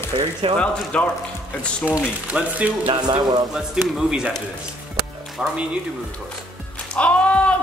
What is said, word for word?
Fairy tale? Clouds are dark and stormy. Let's do, Not let's, in my do world. let's do movies after this. Why don't me and you do movie quotes? Oh!